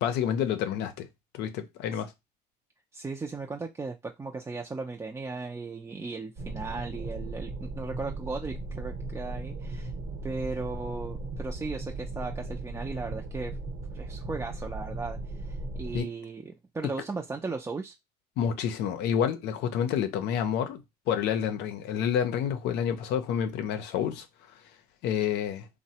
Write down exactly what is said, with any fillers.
básicamente lo terminaste. Tuviste ahí nomás. Sí, sí, sí, me cuenta que después como que seguía solo Millennia y, y el final y el, el- no recuerdo que Godric creo que queda ahí, pero, pero sí, yo sé que estaba casi el final y la verdad es que es juegazo, la verdad. Y, Y, pero te y gustan bastante los Souls. muchísimo. E igual, le- justamente le tomé amor por el Elden Ring. El Elden Ring lo jugué el año pasado, fue mi primer Souls. Eh,